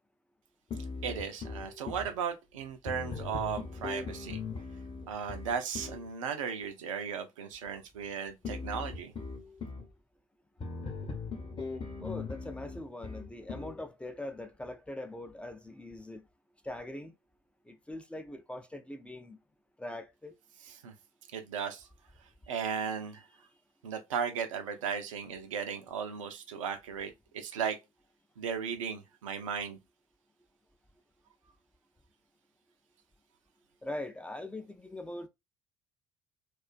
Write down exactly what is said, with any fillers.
It is. Uh, so, what about in terms of privacy? Uh, that's another huge area of concerns with technology. Oh, that's a massive one. The amount of data that collected about us is staggering. It feels like we're constantly being tracked. It does. And the target advertising is getting almost too accurate. It's like they're reading my mind. Right. I'll be thinking about